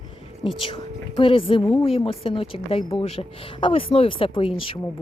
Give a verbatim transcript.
Нічого, перезимуємо, синочок, дай Боже, а весною все по-іншому буде.